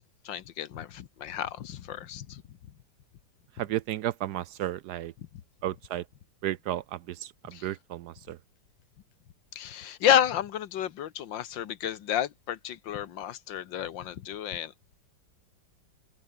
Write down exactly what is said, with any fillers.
trying to get my my house first. Have you think of a master like outside virtual a, vis- a virtual master? Yeah, I'm gonna do a virtual master because that particular master that I want to do, and